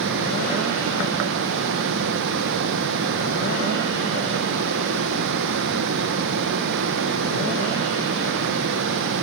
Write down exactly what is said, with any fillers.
(no speech)